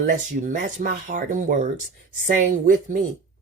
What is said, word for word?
unless you match my heart and words, saying with me,